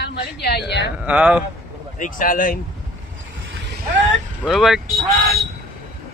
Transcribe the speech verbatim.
મળી ગયા હા રિક્ષા લઈને બરોબર